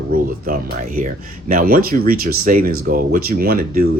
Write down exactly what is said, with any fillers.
Rule of thumb right here. Now, once you reach your savings goal, what you want to do